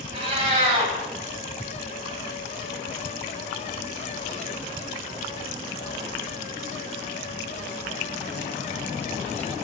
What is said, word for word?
(no speech)